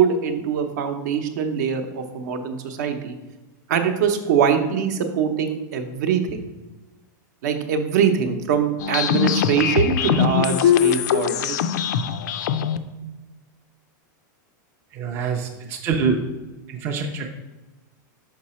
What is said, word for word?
into a foundational layer of a modern society, and it was quietly supporting everything, like everything from administration to large scale corporations. You know, as digital infrastructure